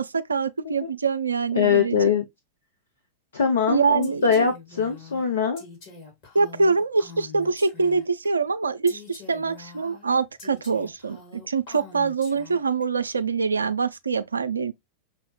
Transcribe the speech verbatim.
Asa kalkıp yapacağım yani bu Evet, derece. evet. Tamam, onu da Yani yaptım. Sonra? Yapıyorum, üst üste bu şekilde diziyorum ama üst üste maksimum altı kat olsun. Çünkü çok fazla olunca hamurlaşabilir, yani baskı yapar, bir